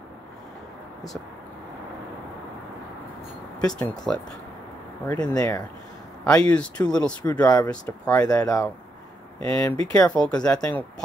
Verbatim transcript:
There's a piston clip right in there. I use two little screwdrivers to pry that out. And be careful, because that thing will pop